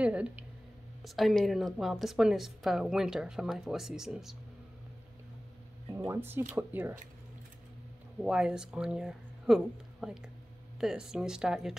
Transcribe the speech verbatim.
did is I made another, well, this one is for winter, for my Four Seasons. And once you put your wires on your hoop like this and you start your